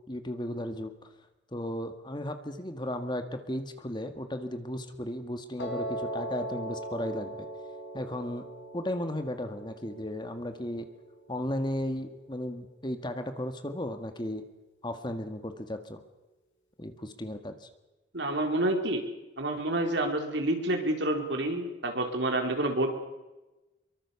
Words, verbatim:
YouTube এগুলার যুগ। তো আমি ভাবতেছি কি, ধরো আমরা একটা পেজ খুলে ওটা যদি বুস্ট করি, বুস্টিং এ ধরো কিছু টাকা এত ইনভেস্ট করাই লাগবে। এখন ওটাই মনে হয় বেটার হয় নাকি, যে আমরা কি অনলাইনে মানে এই টাকাটা খরচ করব, নাকি অফলাইনে তুমি করতে চাচ্ছ এই বুস্টিং এর কাজ? না, আমার মনে হয় কি, আমার মনে হয় যে আমরা যদি লিফলেট বিতরণ করি, তারপর তোমার আমরা কোনো বোর্ড